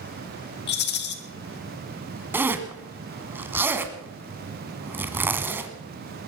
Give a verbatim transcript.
(no speech)